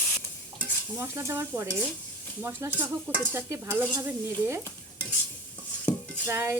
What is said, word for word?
মশলা দেওয়ার পরে মশলা সহ কচুর শাকটি ভালোভাবে নেড়ে প্রায়